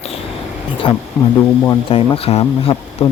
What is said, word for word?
นี่ครับมาดูบอนใส่มะขามนะครับต้น